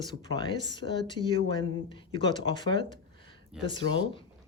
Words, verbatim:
a surprise uh, to you when you got offered yes. this role?